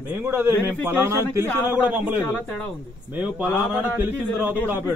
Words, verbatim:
మేము కూడా అదే మేము పలానా తెలిసినా కూడా పంపలేదు. మేము పలానా తెలిసిన తర్వాత కూడా ఆపాడు.